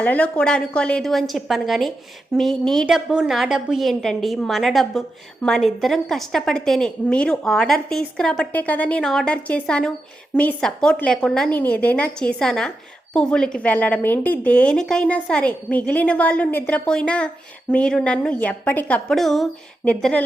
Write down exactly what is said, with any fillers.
కలలో కూడా అనుకోలేదు అని చెప్పాను. కానీ మీ నీ డబ్బు నా డబ్బు ఏంటండి, మన డబ్బు. మన ఇద్దరం కష్టపడితేనే, మీరు ఆర్డర్ తీసుకురాబట్టే కదా నేను ఆర్డర్ చేశాను. మీ సపోర్ట్ లేకుండా నేను ఏదైనా చేశానా? పువ్వులకి వెళ్ళడం ఏంటి, దేనికైనా సరే మిగిలిన వాళ్ళు నిద్రపోయినా మీరు నన్ను ఎప్పటికప్పుడు నిద్ర